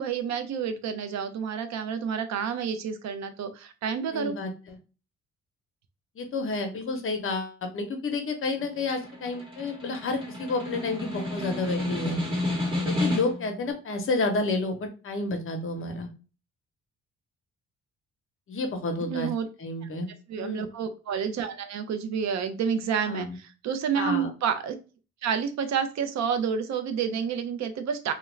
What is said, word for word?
भाई मैं क्यों वेट करने जाऊँ? तुम्हारा कैमरा, तुम्हारा काम है ये चीज़ करना, तो टाइम पे सही करो। बात है। ये तो है, बिल्कुल सही कहा आपने क्योंकि देखिए कहीं न कहीं आज के टाइम पे मतलब हर किसी को अपने टाइम की बहुत ज़्यादा वैल्यू है। क्योंकि लोग कहते हैं ना पैसे ज़्यादा ले लो बट टाइम बचा दो हमारा, ये बहुत होता हुँ, है आज के होता टाइम है। पे। जैसे हम लोग हुँ, को कॉलेज जाना है, कुछ भी है, एकदम एग्ज़ाम है, हाँ, तो उस समय हम हाँ, पा चालीस पचास के सौ डेढ़ सौ भी दे देंगे, लेकिन कहते हैं बस